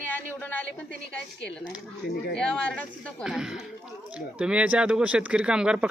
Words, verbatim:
निवडून आले पण त्यांनी काहीच केलं नाही. या वार्डात सुद्धा कोणाचं. तुम्ही याच्या अगोदर शेतकरी कामगार